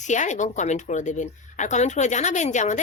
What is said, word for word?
share এবং comment করে দেবেন আর কমেন্ট করে জানাবেন যে আমাদের